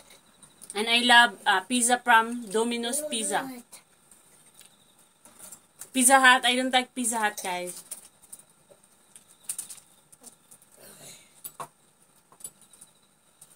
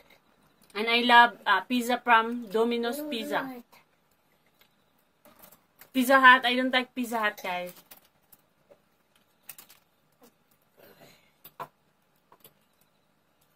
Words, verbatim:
And I love uh, pizza from Domino's Pizza. Pizza Hut. I don't like Pizza Hut, guys.